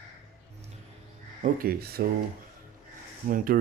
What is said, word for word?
Okay, so I'm going to